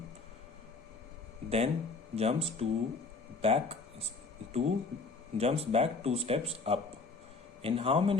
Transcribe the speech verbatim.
then jumps to back two jumps back two steps up. In how many